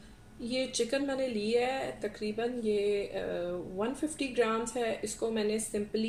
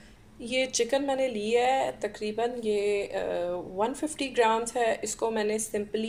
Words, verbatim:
ये चिकन मैंने लिया है तकरीबन ये वन फिफ्टी ग्राम्स है। इसको मैंने सिंपली